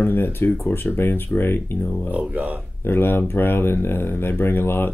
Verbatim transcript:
That too. Of course, their band's great. You know. Uh, oh God. They're loud and proud, and, uh, and they bring a lot.